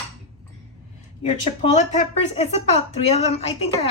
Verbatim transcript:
Your chipotle peppers, it's about three of them. I think I